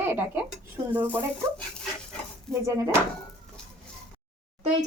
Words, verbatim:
এটাকে সুন্দর করে একটু ভেজে নেবে। তো এই